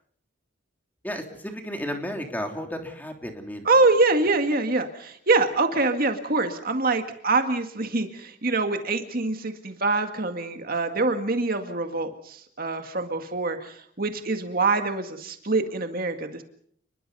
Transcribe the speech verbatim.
Yeah, specifically in America, how that happened. I mean, Oh yeah, yeah, yeah, yeah. Yeah, okay, uh, yeah, of course. I'm like obviously, you know, with eighteen sixty-five coming, uh there were many of revolts uh from before, which is why there was a split in America. The